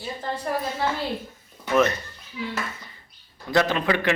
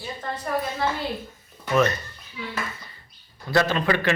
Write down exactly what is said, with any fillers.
येताना शेवग्यात ना मी होय जाताना फडकन